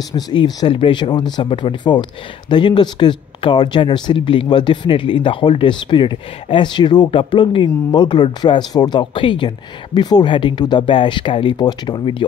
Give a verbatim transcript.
Christmas Eve celebration on December twenty-fourth. The youngest Jenner sibling was definitely in the holiday spirit as she rocked a plunging mugler dress for the occasion. Before heading to the bash, Kylie posted on video.